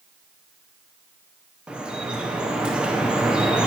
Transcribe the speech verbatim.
(no speech)